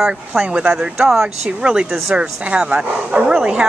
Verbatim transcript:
Playing with other dogs. She really deserves to have a, a really happy